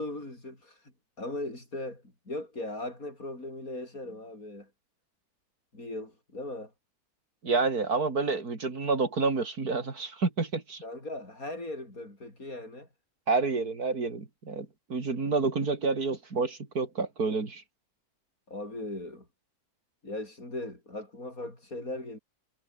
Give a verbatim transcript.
olduğumuz için. Ama işte yok ya, akne problemiyle yaşarım abi. Bir yıl değil mi? Yani ama böyle vücudunla dokunamıyorsun bir yerden sonra. Kanka her yerimde mi peki yani? Her yerin, her yerin. Yani vücudunda dokunacak yer yok. Boşluk yok kanka, öyle düşün. Abi ya şimdi aklıma farklı şeyler geliyor.